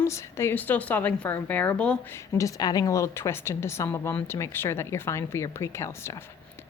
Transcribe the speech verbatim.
that you're still solving for a variable and just adding a little twist into some of them to make sure that you're fine for your pre-cal stuff.